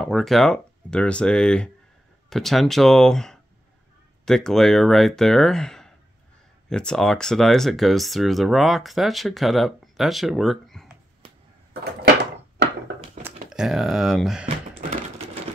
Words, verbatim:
work out. There's a potential thick layer right there. It's oxidized. It goes through the rock. That should cut up. That should work. And